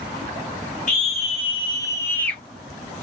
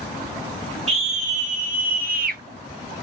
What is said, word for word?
(no speech)